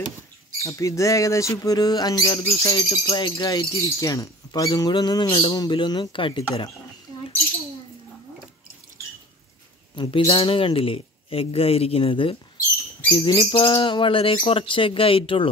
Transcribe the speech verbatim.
അപ്പോൾ ഇത് ഏകദേശം ഇപ്പോൾ ഒരു അഞ്ചാറ് ദിവസമായിട്ട് ഇപ്പോൾ എഗ് ആയിട്ടിരിക്കുകയാണ്. അപ്പോൾ അതും കൂടി ഒന്ന് നിങ്ങളുടെ മുമ്പിലൊന്ന് കാട്ടിത്തരാം. അപ്പോൾ ഇതാണ് കണ്ടില്ലേ എഗ് ആയിരിക്കുന്നത്. ഇതിനിപ്പോൾ വളരെ കുറച്ച് എഗ് ആയിട്ടുള്ളൂ.